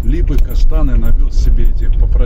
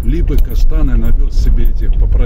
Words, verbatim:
липы, каштаны, навез себе этих попросил.